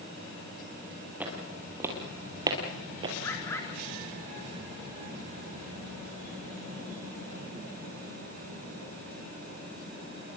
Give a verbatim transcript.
(no speech)